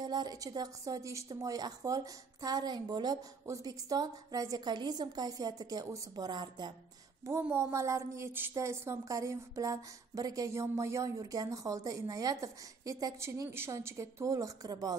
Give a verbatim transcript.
ichida iqtisodiy-ijtimoiy ahvol tarang bo'lib, O'zbekiston radikalizm kayfiyatiga o'sib borardi. Bu muammolarni yechishda Islom Karimov bilan birga yonma-yon yurgani holda Inoyatov yetakchining ishonchiga to'liq kirib oldi.